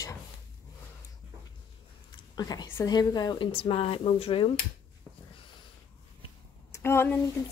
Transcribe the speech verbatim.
Okay, so here we go into my mum's room. Oh, and then you can